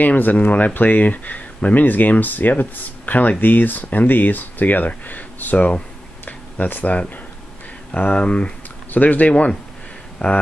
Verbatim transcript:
games, and when I play my minis games, yep, it's kind of like these and these together. So that's that. Um, so there's day one.